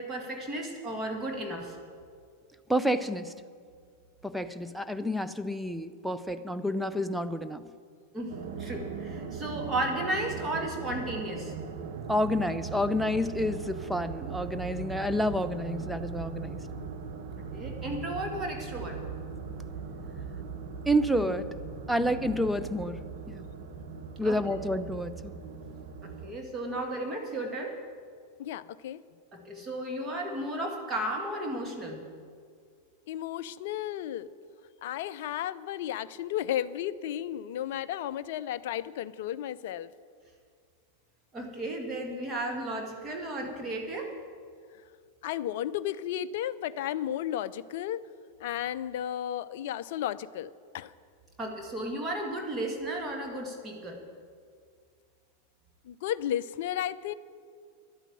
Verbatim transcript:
Perfectionist or good enough? Perfectionist. Perfectionist. Uh, Everything has to be perfect. Not good enough is not good enough. Mhm, true. So, organized or spontaneous? Organized. Organized is fun. Organizing. I, I love organizing, so that is why organized. Okay. Introvert or extrovert? Introvert. I like introverts more. Yeah. Because I'm Okay. also introvert, so. Okay. So now, Garima, it's your turn. Yeah, okay. Okay. So you are more of calm or emotional? Emotional. I have a reaction to everything, no matter how much I try to control myself. Okay. Then we have logical or creative. I want to be creative, but I'm more logical and uh, yeah, so logical. Okay. So you are a good listener or a good speaker? Good listener, I think.